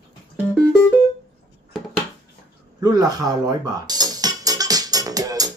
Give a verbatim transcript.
รุ่นราคาร้อยบาท